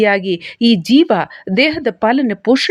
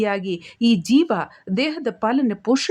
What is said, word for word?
ಯಾಗಿ ಈ ಜೀವ ದೇಹದ ಪಾಲನೆ ಪೋಷಣೆ